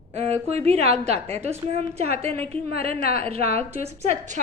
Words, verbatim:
कोई भी राग गाता है तो उसमें हम चाहते हैं ना कि हमारा ना राग जो सबसे अच्छा